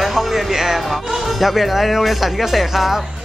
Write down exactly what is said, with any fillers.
ห้องเรียนมีแอร์ครับอยากเปลี่ยนอะไรในโรงเรียนสาธิตเกษตรครับ